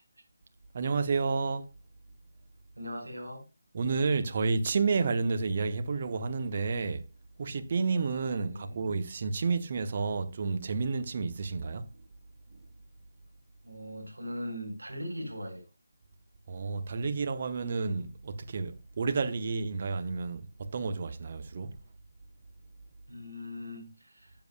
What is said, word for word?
안녕하세요. 안녕하세요. 오늘 저희 취미에 관련돼서 이야기해 보려고 하는데, 혹시 B님은 갖고 있으신 취미 중에서 좀 재밌는 취미 있으신가요? 어, 저는 달리기 좋아해요. 어, 달리기라고 하면은 어떻게, 오래 달리기인가요? 아니면 어떤 거 좋아하시나요, 주로? 음,